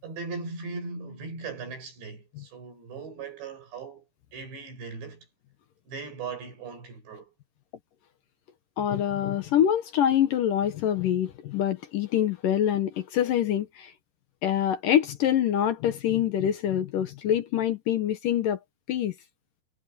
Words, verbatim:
and they will feel weaker the next day. So, no matter how heavy they lift, their body won't improve. Or uh, someone's trying to lose a weight but eating well and exercising, uh, it's still not uh, seeing the result. The sleep might be missing the piece.